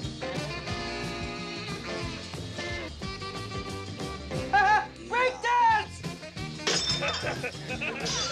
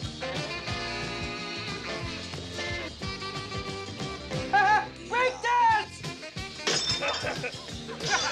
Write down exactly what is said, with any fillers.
Break dance!